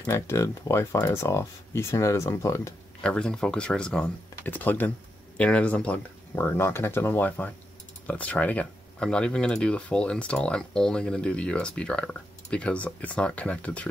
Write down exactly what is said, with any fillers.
Connected, Wi-Fi is off, Ethernet is unplugged, everything Focusrite is gone. It's plugged in, internet is unplugged, we're not connected on Wi-Fi. Let's try it again. I'm not even going to do the full install, I'm only going to do the U S B driver because it's not connected through